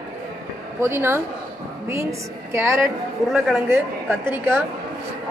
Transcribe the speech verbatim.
புதினா, beans, carrot, உருளைக்கிழங்கு, கத்திரிக்காய்,